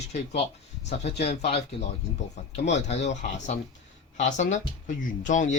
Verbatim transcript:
H K Glock 十七 Gen 五嘅內件部分。咁我哋睇到下身，下身咧佢原裝已經